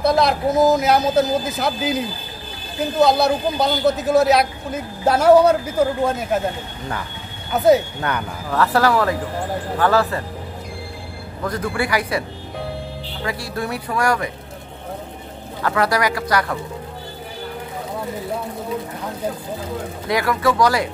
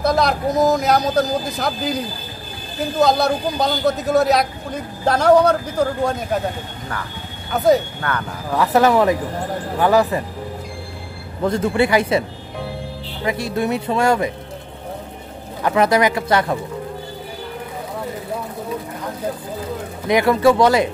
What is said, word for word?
আল্লাহর কোনো নিয়ামতের মধ্যে সাত দিনই কিন্তু আল্লাহর হুকুম পালন করতে গেলে এক পুলি দানাও আমার ভিতরে ডুয়া নিয়ে কাজ জানে না আছে না না। আসসালামু আলাইকুম, ভালো আছেন? বলছি দুপুরে খাইছেন? আপনার কি দুই মিনিট সময় হবে? আপনার হাতে আমি এক কাপ চা খাবো। এরকম কেউ বলে?